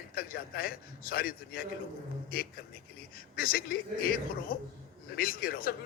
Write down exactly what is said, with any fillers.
तक जाता है सारी दुनिया के लोगों को एक करने के लिए। बेसिकली एक रहो, मिल के रहो।